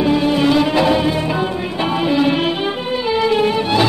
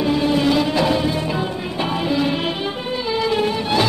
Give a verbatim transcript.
(no speech)